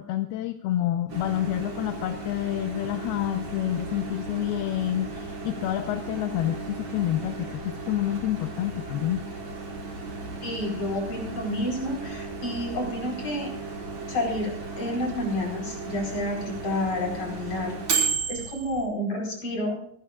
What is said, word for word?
importante y como balancearlo con la parte de relajarse, de sentirse bien y toda la parte de la salud física y mental, que creo que es sumamente importante también. Y yo opino lo mismo y opino que salir en las mañanas, ya sea a trotar, a caminar, es como un respiro